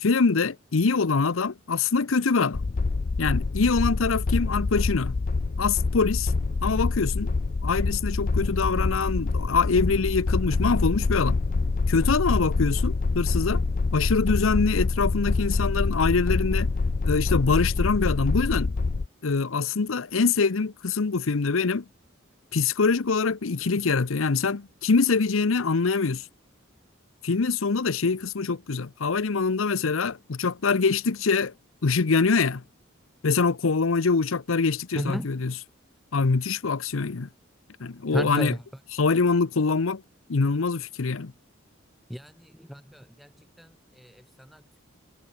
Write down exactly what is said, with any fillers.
Filmde iyi olan adam aslında kötü bir adam. Yani iyi olan taraf kim? Al Pacino. As polis ama bakıyorsun ailesine çok kötü davranan, evliliği yıkılmış, mahvolmuş bir adam. Kötü adama bakıyorsun, hırsıza. Aşırı düzenli, etrafındaki insanların ailelerini e, işte barıştıran bir adam. Bu yüzden e, aslında en sevdiğim kısım bu filmde benim psikolojik olarak bir ikilik yaratıyor. Yani sen kimi seveceğini anlayamıyorsun. Filmin sonunda da şey kısmı çok güzel. Havalimanında mesela uçaklar geçtikçe ışık yanıyor ya. Ve sen o kovalamaca uçaklar geçtikçe Hı hı. takip ediyorsun. Abi müthiş bir aksiyon ya. Yani o Kanka hani ya. havalimanını kullanmak inanılmaz bir fikir yani. Yani kanka gerçekten e, efsane aksiyon.